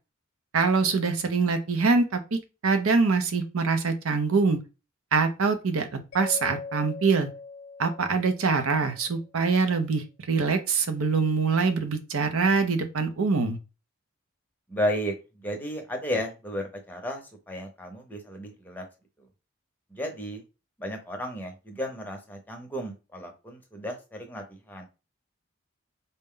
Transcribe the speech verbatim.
Kalau sudah sering latihan tapi kadang masih merasa canggung atau tidak lepas saat tampil, apa ada cara supaya lebih rileks sebelum mulai berbicara di depan umum? Baik, jadi ada ya beberapa cara supaya kamu bisa lebih rileks gitu. Jadi, banyak orang ya juga merasa canggung walaupun sudah sering latihan.